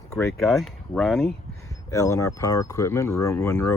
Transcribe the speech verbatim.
great guy, Ronnie, L and R Power Equipment, Monroe,